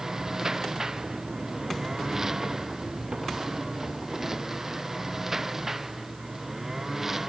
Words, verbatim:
(no speech)